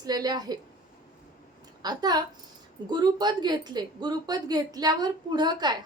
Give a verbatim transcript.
असलेले आहे. आता गुरुपद घेतले, गुरुपद घेतल्यावर पुढं काय